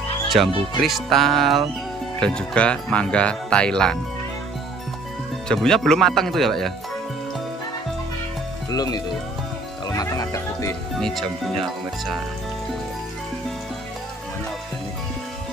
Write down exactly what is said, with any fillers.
jambu kristal, dan juga mangga Thailand. Jambunya belum matang itu ya Pak ya? Belum itu. Kalau matang agak putih. Ini jambunya pemirsa.